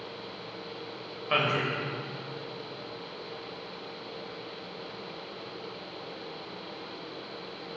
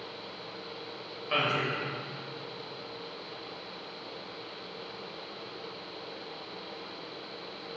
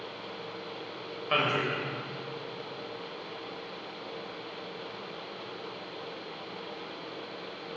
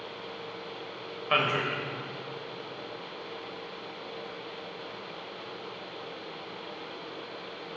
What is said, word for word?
Hundred.